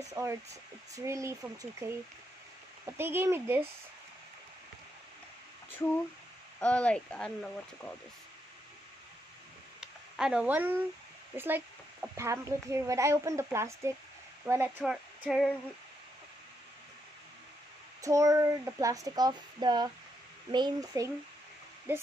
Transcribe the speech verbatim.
or it's, it's really from two K. But they gave me this two, uh, like, I don't know what to call this. I don't know, one, there's like a pamphlet here. When I open the plastic, when I turn, turn, tore the plastic off the main thing, this